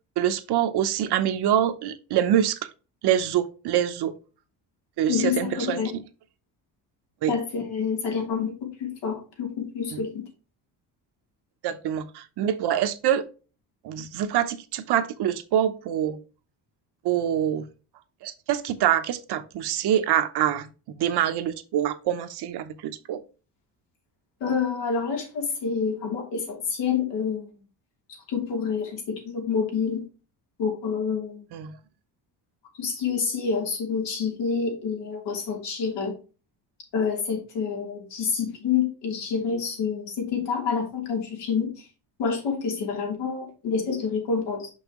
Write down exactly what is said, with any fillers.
Le sport aussi améliore les muscles, les os, les os. Que oui, certaines personnes qui... Oui. Ça, ça les rend beaucoup plus forts, beaucoup plus solides. Exactement. Mais toi, est-ce que vous pratiquez, tu pratiques le sport pour... pour... Qu'est-ce qui t'a qu'est-ce qui t'a poussé à, à démarrer le sport, à commencer avec le sport? Euh, alors là, je pense que c'est vraiment essentiel, euh, surtout pour euh, rester toujours mobile, pour, euh, Mm. pour tout ce qui est aussi euh, se motiver et euh, ressentir euh, euh, cette euh, discipline et je dirais ce, cet état à la fin quand tu finis. Moi, je trouve que c'est vraiment une espèce de récompense.